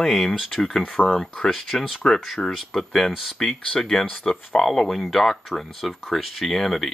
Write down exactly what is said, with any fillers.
claims to confirm Christian scriptures, but then speaks against the following doctrines of Christianity.